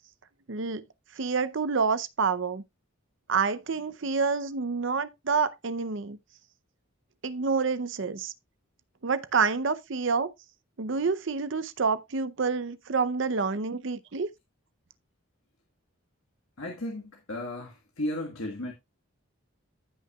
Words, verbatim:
L- fear to lose power. I think fear is not the enemy, ignorance is. What kind of fear do you feel to stop people from the learning deeply? I think uh, fear of judgment